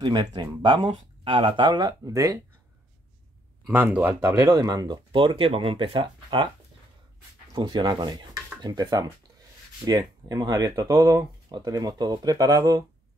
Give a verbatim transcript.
primer tren. Vamos a la tabla de mando, al tablero de mando, porque vamos a empezar a funcionar con ello. Empezamos. Bien, hemos abierto todo, lo tenemos todo preparado.